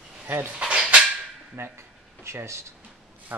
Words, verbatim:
head, neck, chest,